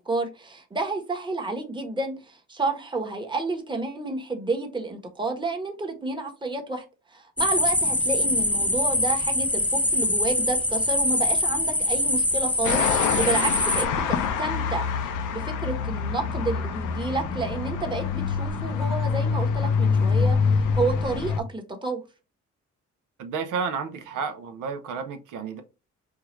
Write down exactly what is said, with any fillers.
أفكار، ده هيسهّل عليك جدًا شرح وهيقلل كمان من حدية الانتقاد، لإن أنتم الاتنين عقليات واحدة. مع الوقت هتلاقي إن الموضوع ده حاجز الخوف اللي جواك ده اتكسر وما بقاش عندك أي مشكلة خالص، وبالعكس بقيت بتستمتع بفكرة النقد اللي بييجي لك، لإن أنت بقيت بتشوفه هو زي ما قُلت لك من شوية، هو طريقك للتطوّر. تصدقي فعلًا عندِك حق والله وكلامِك يعني